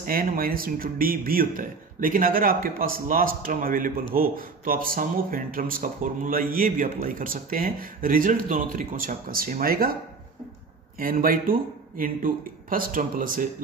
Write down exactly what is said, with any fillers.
N minus into D भी होता है, लेकिन अगर आपके पास लास्ट टर्म अवेलेबल हो तो आप सम ऑफ एन टर्म्स का फॉर्मूला ये भी अप्लाई कर सकते हैं। रिजल्ट दोनों तरीकों से आपका सेम आएगा, N by two into first term plus